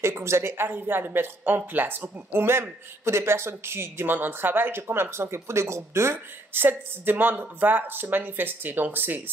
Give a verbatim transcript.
et que vous allez arriver à le mettre en place. Ou, ou même pour des personnes qui demandent un travail, j'ai comme l'impression que pour des groupes deux, cette demande va se manifester. Donc c'est